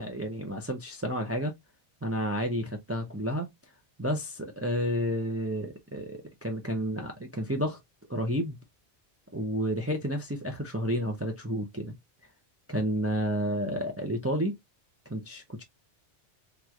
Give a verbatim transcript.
يعني ما قسمتش السنة ولا حاجة. أنا عادي خدتها كلها. بس آه، آه، كان كان كان في ضغط رهيب. ولحقت نفسي في آخر شهرين أو ثلاث شهور كده. كان آه، الإيطالي. كنتش كنتش